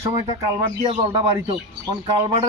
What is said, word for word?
সময়টা কালভার্ট দিয়ে জলটা বাড়িত, কারণ কালভার্ট